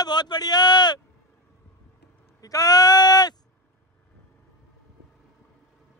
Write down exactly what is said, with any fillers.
बहुत बढ़िया विकास।